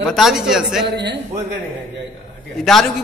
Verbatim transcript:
बता दीजिए। दारू की